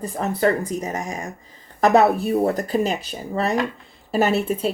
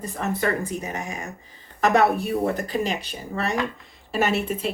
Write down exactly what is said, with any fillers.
this uncertainty that I have about you or the connection, right? And I need to take